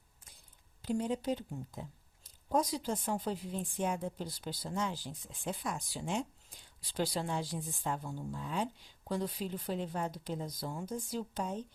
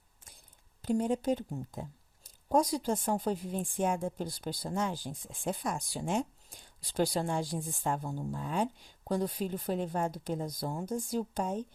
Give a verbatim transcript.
Primeira pergunta. Qual situação foi vivenciada pelos personagens? Essa é fácil, né? Os personagens estavam no mar, quando o filho foi levado pelas ondas e o pai